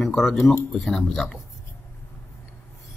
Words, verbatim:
করার জন্য ওইখানে আমরা যাব।